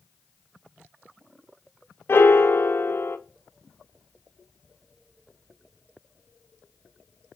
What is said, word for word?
(no speech)